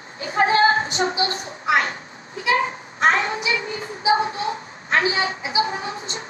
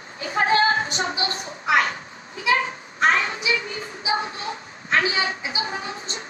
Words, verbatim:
एखादा शब्द असतो आय, ठीक आहे. आय म्हणजे मी सुद्धा होतो आणि याचा प्रमाण असू शकतो